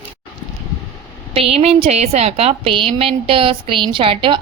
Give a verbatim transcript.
payment చేశాక payment screen shot